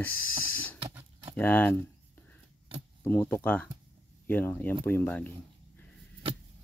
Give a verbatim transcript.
Yes. Yan. Tumutok ka. Yan o. Yan po yung bagging.